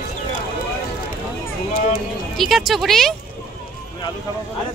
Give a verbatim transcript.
কি খাচ্ছ বুড়ি?